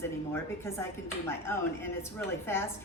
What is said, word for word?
anymore because I can do my own, and it's really fast